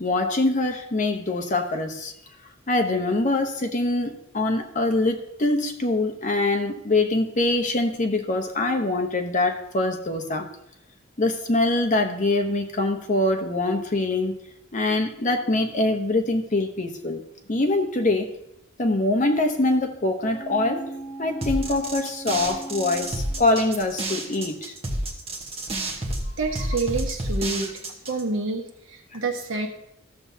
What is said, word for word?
watching her make dosa for us. I remember sitting on a little stool and waiting patiently because I wanted that first dosa. The smell that gave me comfort, warm feeling, and that made everything feel peaceful. Even today, the moment I smell the coconut oil, I think of her soft voice calling us to eat. That's really sweet. For me, the scent